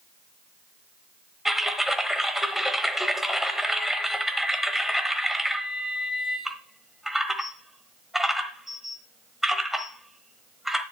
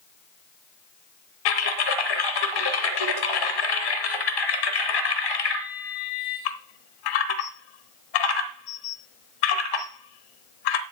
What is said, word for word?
(no speech)